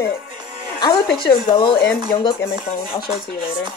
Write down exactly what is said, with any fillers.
I have a picture of Zolo and Jungkook in my phone. I'll show it to you later.